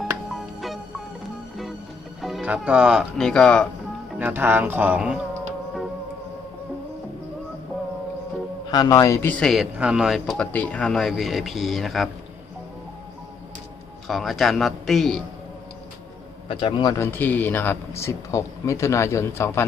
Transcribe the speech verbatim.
ครับก็นี่ก็แนวทางของฮานอยพิเศษฮานอยปกติฮานอย วี ไอ พี นะครับของอาจารย์น็อตตี้ประจำงวดวันที่นะครับสิบหกมิถุนายนสองพัน